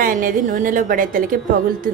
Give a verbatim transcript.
అనేది నూనెలో పడేతలకి పగులుతుంది.